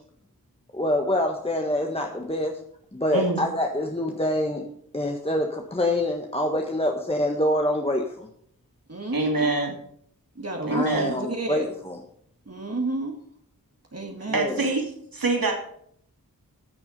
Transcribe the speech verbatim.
well, where I'm standing at is not the best, but mm-hmm. I got this new thing, and instead of complaining, I'm waking up saying, Lord, I'm grateful. Mm-hmm. Amen. Got Amen. I'm yeah. grateful. Mm-hmm. Amen. And see, see that